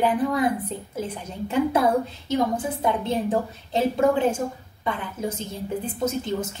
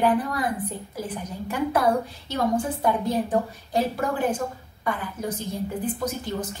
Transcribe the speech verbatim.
gran avance les haya encantado y vamos a estar viendo el progreso para los siguientes dispositivos que